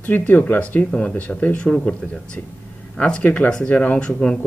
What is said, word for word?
তৃতীয় ক্লাসটি তোমাদের সাথে শুরু করতে যাচ্ছি। আজকের ক্লাসে যারা অংশগ্রহণ